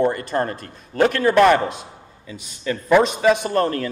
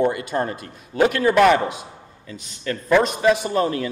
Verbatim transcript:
for eternity. Look in your Bibles. In, in First Thessalonians